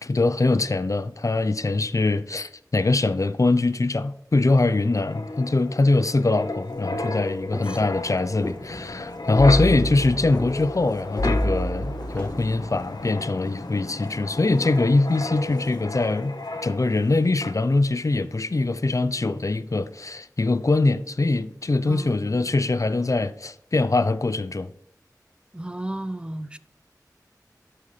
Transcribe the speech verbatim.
朱德很有钱的，他以前是哪个省的公安局局长，贵州还是云南，他就他就有四个老婆，然后住在一个很大的宅子里，然后所以就是建国之后，然后这个由婚姻法变成了一夫一妻制，所以这个一夫一妻制这个在整个人类历史当中其实也不是一个非常久的一个一个观念，所以这个东西我觉得确实还都在变化的过程中。哦，